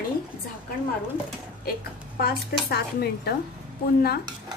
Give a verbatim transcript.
आणि झाकण मारून एक पाच ते सात मिनिटं पुन्हा